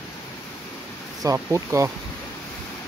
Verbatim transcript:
สอบปุ๊ดก็